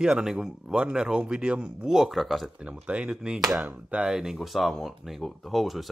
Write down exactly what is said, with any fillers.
hieno niinku Wanner Home Videon vuokrakasettina, mutta ei nyt niinkään, tää ei niinku saa mun niinku housuissa